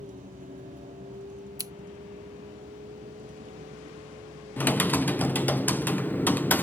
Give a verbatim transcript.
(no speech)